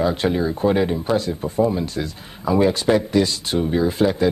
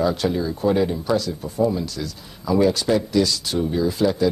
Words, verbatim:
actually recorded impressive performances, and we expect this to be reflected